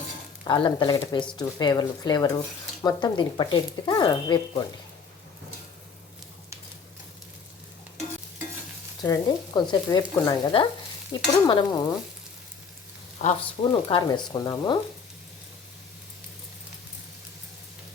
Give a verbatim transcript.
అల్లం తెల్లగడ్డ paste flavour flavour మొత్తం దీనికి పట్టేట్టుగా వేపుకోండి. చూడండి కొంచెంసేపు వేపుకున్నాం కదా. ఇప్పుడు మనము హాఫ్ స్పూను కారం వేసుకుందాము.